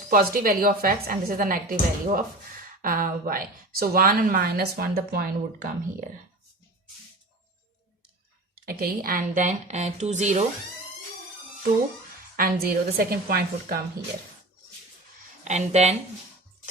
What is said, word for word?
positive value of x and this is the negative value of uh, y. So one and minus one, the point would come here. Okay, and then uh, two, zero, two and zero, the second point would come here. And then